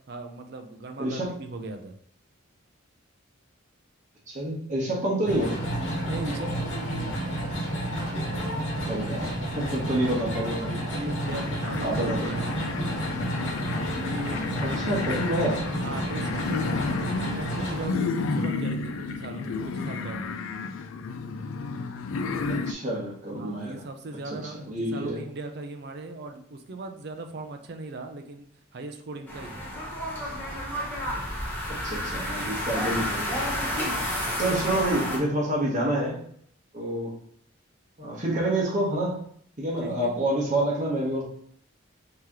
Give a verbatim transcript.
हाँ मतलब गर्मा गर्मी ऋषभ। भी हो गया था। अच्छा जी, ऋषभ पंत तो नहीं है? नहीं, ऋषभ पंत नहीं है। बढ़िया। फिर तो नहीं बता पाऊंगा मैं। ये प्लेयर आप बता दो। अच्छा सही है। हाँ उस उसने बहुत तुरंत करी थी कुछ ही सालों में, कुछ ही साल बाद में। अच्छा हाँ करुणा ये है। सबसे अच्छा ज़्यादा रन अच्छा, कुछ ही सालों में ये इंडिया का ये मारे हैं, और उसके बाद ज़्यादा फॉर्म अच्छा नहीं रहा, लेकिन हाईएस्ट स्कोर इनका ही है। अच्छा अच्छा, हाँ, इसका आगे भी है। चल चलो भाई, मुझे थोड़ा सा अभी जाना है तो आ, फिर करेंगे इसको, है ना? ठीक है ना, ठीक है आप ठीक और है। भी सवाल रखना, मैं भी और